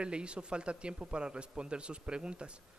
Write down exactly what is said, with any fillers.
le hizo falta tiempo para responder sus preguntas.